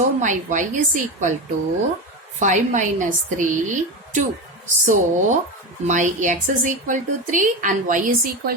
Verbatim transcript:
So my y is equal to five minus three, two. So my x is equal to three and y is equal